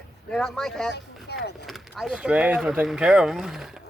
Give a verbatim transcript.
They're not my cat. I just Strange, we're taking care of them.